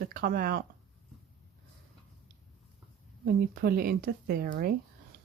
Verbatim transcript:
to come out when you pull it into theory.